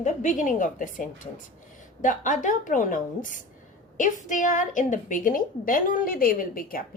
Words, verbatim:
the beginning of the sentence. The other pronouns, if they are in the beginning, then only they will be capital.